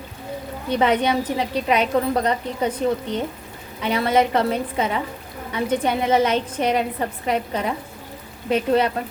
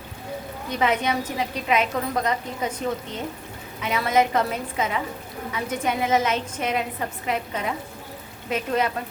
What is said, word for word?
ही भाजी आमची नक्की ट्राय करून बघा की कशी होती आहे आणि आम्हाला कमेंट्स करा. आमच्या चॅनलला लाईक शेअर आणि सबस्क्राईब करा. भेटूया आपण